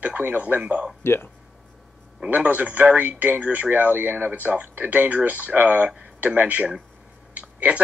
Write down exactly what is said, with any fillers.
the Queen of Limbo. Yeah. Limbo is a very dangerous reality in and of itself, a dangerous uh, dimension. It's